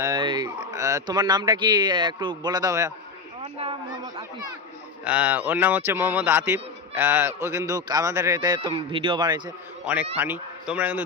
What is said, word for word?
তোমার নামটা কি একটু বলে দাও ভাইয়া? আমার নাম মোহাম্মদ আতিফ। ওর নাম হচ্ছে মোহাম্মদ আতিফ। ও কিন্তু আমাদের এতে ভিডিও বানাইছে অনেক ফানি। তোমরা কিন্তু